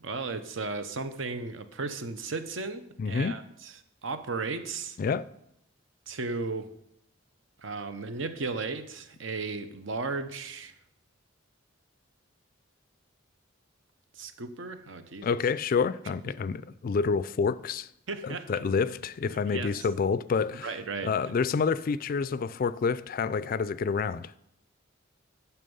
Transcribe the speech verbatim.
Well, it's uh, something a person sits in mm-hmm. and operates yeah. to uh, manipulate a large scooper. Oh, Jesus. Okay, sure. Um, um, literal forks that lift, if I may yes. be so bold. But right, right. Uh, there's some other features of a forklift. How, like, how does it get around?